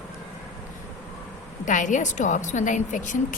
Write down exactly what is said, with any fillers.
Diarrhea stops when the infection